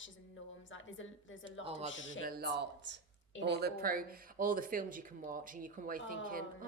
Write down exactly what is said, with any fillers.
and norms. Like there's a there's a lot oh of my God, shit. There's a lot. All the all. pro, all the films you can watch, and you come away thinking, oh, no.